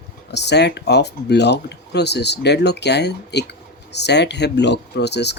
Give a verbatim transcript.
Set of blocked process. Deadlock क्या है? एक सेट है ब्लॉक प्रोसेस